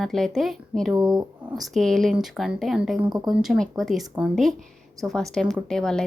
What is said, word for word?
అట్లయితే మీరు scale inch కంటే అంటే ఇంకో కొంచెం ఎక్కువ తీసుకోండి. సో ఫస్ట్ టైం కుట్టే వాళ్ళైతే